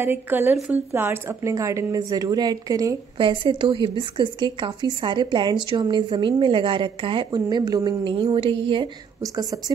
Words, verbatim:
सारे colourful flowers अपने garden में ज़रूर ऐड करें। वैसे तो हिबिस्कस के काफ़ी सारे प्लांट्स जो हमने ज़मीन में लगा रखा है उनमें ब्लूमिंग नहीं हो रही है। उसका सबसे